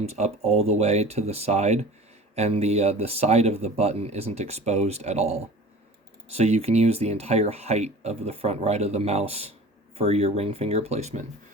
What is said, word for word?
comes up all the way to the side, and the uh, the side of the button isn't exposed at all. So you can use the entire height of the front right of the mouse for your ring finger placement.